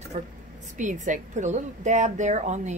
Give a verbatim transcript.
for speed's sake, put a little dab there on the